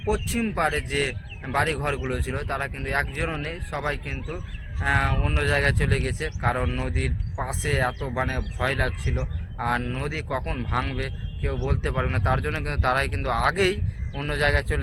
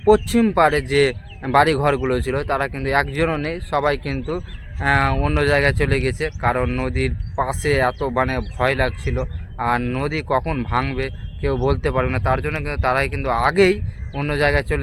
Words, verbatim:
পশ্চিম পাড়ে যে বাড়ি ঘরগুলো ছিল তারা কিন্তু একজনও নেই, সবাই কিন্তু অন্য জায়গায় চলে গেছে। কারণ নদীর পাশে এত মানে ভয় লাগছিল, আর নদী কখন ভাঙবে কেউ বলতে পারবে না, তার জন্য কিন্তু তারাই কিন্তু আগেই অন্য জায়গায় চলে